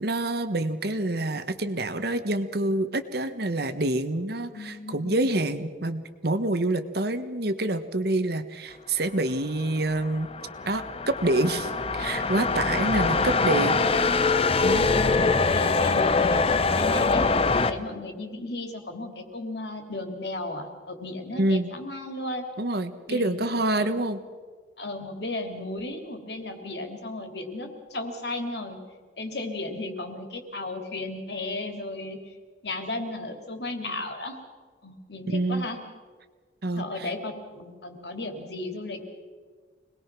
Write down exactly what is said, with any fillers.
Nó bị một cái là ở trên đảo đó dân cư ít á, nên là điện nó cũng giới hạn, mà mỗi mùa du lịch tới như cái đợt tôi đi là sẽ bị ờ, đó cúp điện, quá tải nên là cúp điện. Tôi thấy mọi người đi Vĩnh Hy cho có một cái cung à, đường đèo à, ở biển á, đẹp Ừ, dã man luôn. đúng rồi, cái đường có Đi hoa đúng không? ở một bên là núi, một bên là biển, xong rồi biển nước trong xanh, rồi bên trên biển thì có mấy cái tàu thuyền bè, rồi nhà dân ở xung quanh đảo đó. Ờ, nhìn thích quá Ừ. ha. Ờ. Sợ ở đấy còn còn có điểm gì du lịch.